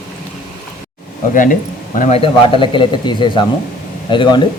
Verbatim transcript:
Okay అండి, మనమైతే వాటర్లోకి వెళ్ళి అయితే తీసేసాము. ఇదిగోండి